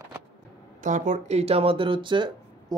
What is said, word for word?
তারপর এইটা আমাদের হচ্ছে